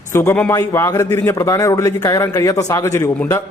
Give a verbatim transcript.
സുഗമമായി വാഹനം തിരിഞ്ഞ് പ്രധാന റോഡിലേക്ക് കയറാൻ കഴിയാത്ത സാഹചര്യവുമുണ്ട്.